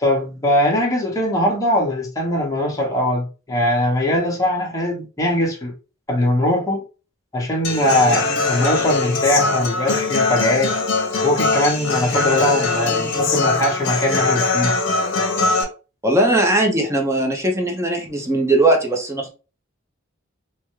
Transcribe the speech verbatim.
طب آه، نحجز اوتيل النهارده ولا نستنى لما نوصل الاول؟ يعني انا ميال الصراحه ان احنا نحجز في قبل ما نروحه، عشان آه، لما نوصل نرتاح وما يبقاش فيه مفاجآت. ممكن كمان لا قدر الله آه، ممكن ما نلحقش مكان نحجز فيه. والله انا عادي، احنا ما انا شايف ان احنا نحجز من دلوقتي بس نخ...